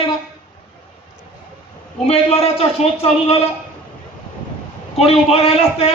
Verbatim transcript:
उमेदवाराचा शोध चालू झाला, कोणी उभा राहिलाच तयार